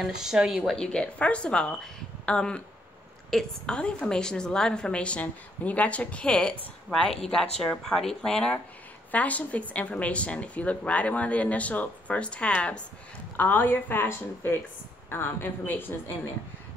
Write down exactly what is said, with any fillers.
to show you what you get. First of all, um, it's all the information. There's a lot of information. When you got your kit, right, you got your party planner, Fashion Fix information. If you look right at one of the initial first tabs, all your Fashion Fix um, information is in there.